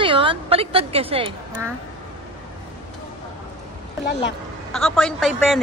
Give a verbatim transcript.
Yun, baliktad kasi. Ha? Lalak. Aka point five pen.